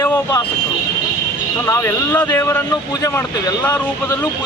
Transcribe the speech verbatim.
ದೇವೋಪಾಸಕರು. So ನಾವೆಲ್ಲ ದೇವರನ್ನು ಪೂಜೆ ಮಾಡ್ತೇವೆ, ಎಲ್ಲ ರೂಪದಲ್ಲೂ